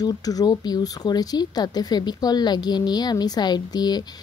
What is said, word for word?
jute rope use করেছি, তাতে ফেভিকল লাগিয়ে নিয়ে আমি সাইড দিয়ে